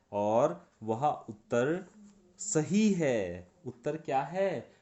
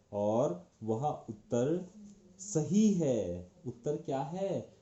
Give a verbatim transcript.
और वह उत्तर सही है। उत्तर क्या है?